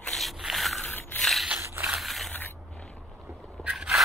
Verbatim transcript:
(no speech)